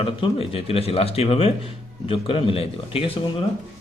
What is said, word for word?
আটাত্তর এই যে তিরাশি লাস্ট এইভাবে যোগ করে মিলাই দেওয়া। ঠিক আছে বন্ধুরা।